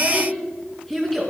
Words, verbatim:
Ready? Here we go.